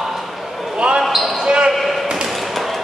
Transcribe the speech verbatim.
One, two.